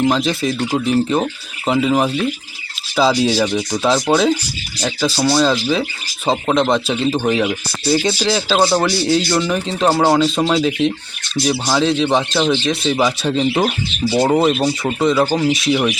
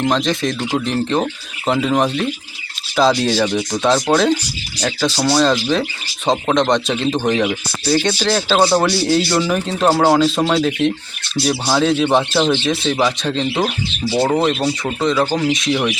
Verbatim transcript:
মাঝে সেই দুটো ডিমকেও কন্টিনিউয়াসলি তা দিয়ে যাবে। তো তারপরে একটা সময় আসবে সব কটা বাচ্চা কিন্তু হয়ে যাবে। তো এক্ষেত্রে একটা কথা বলি, এই জন্যই কিন্তু আমরা অনেক সময় দেখি যে ভাঁড়ে যে বাচ্চা হয়েছে সেই বাচ্চা কিন্তু বড় এবং ছোট এরকম মিশিয়ে হয়েছে।